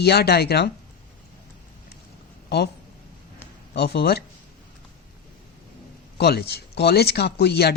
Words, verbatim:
E R diagram of of our college. College का आपको E R